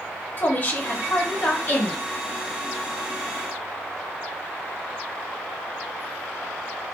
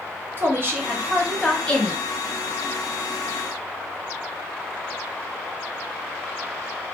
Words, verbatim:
told me she had hardly got any.